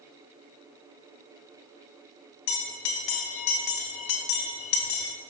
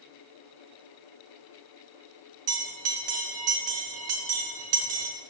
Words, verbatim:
(no speech)